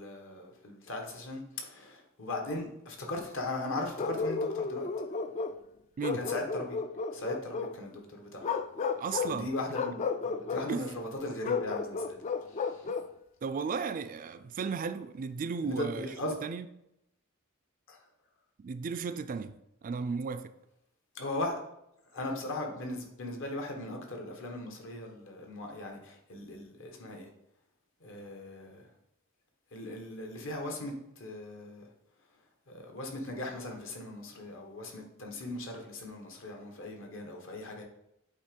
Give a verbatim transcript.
بتاع السيشن، وبعدين افتكرت انا عارف افتكرت مين الدكتور دلوقتي. مين؟ كان سعيد ترابي. سعيد ترابي كان الدكتور بتاعه اصلا. دي واحده دي واحده من الرباطات الغريبه يعني بالنسبه لي. طب والله يعني فيلم حلو، نديله شوط تانية، نديله شوط تانية، انا موافق. هو واحد انا بصراحه بالنسبه بالنسبه لي واحد من اكتر الافلام المصريه المع... يعني ال... ال... اسمها ايه آه... اللي فيها وسمه آه... وسمه نجاح مثلا في السينما المصريه، او وسمه تمثيل مشرف للسينما المصريه عموما في اي مجال او في اي حاجه